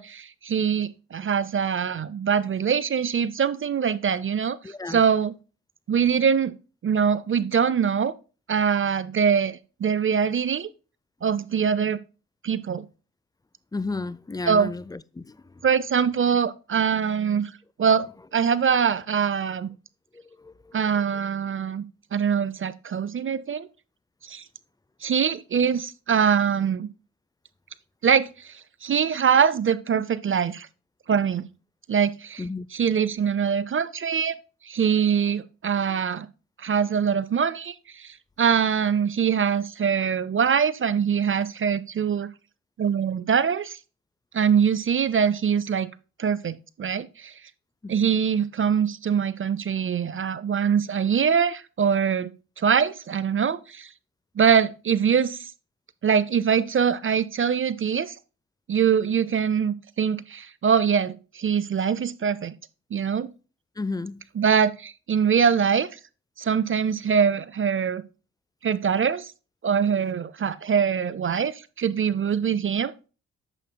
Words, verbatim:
he has a bad relationship, something like that, you know. Yeah. So we didn't know, we don't know uh, the the reality of the other people. Mm-hmm. Yeah, So, one hundred percent. for example, um, well, I have a, a, a I don't know if it's a cousin, I think. He is um like he has the perfect life for me. Like Mm-hmm. he lives in another country, he uh has a lot of money, and he has her wife, and he has her two uh, daughters, and you see that he is like perfect, right? He comes to my country uh, once a year or twice, I don't know. But if you s- like, if I tell I tell you this, you you can think, oh yeah, his life is perfect, you know. Mm-hmm. But in real life, sometimes her her her daughters or her ha- her wife could be rude with him,